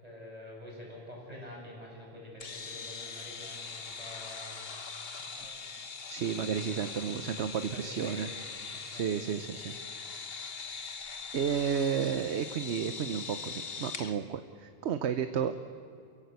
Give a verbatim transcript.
Eh, voi siete un po' frenati, immagino quelli che siete della Meridiano, un po'... Sì, magari si sentono, sentono un po' di pressione. Sì, sì, sì, sì. E, e quindi, e quindi un po' così. Ma comunque, comunque hai detto